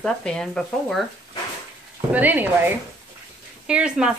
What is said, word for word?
stuff in before. But anyway, here's my